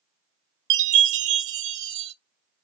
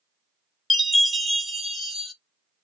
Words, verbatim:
(no speech)